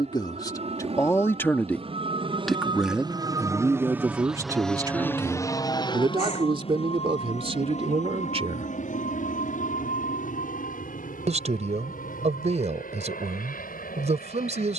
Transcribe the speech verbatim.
ghost to all eternity. Dick read and reread the verse till his turn came, and the doctor was bending above him, seated in an armchair. The studio, a veil, as it were, of the flimsiest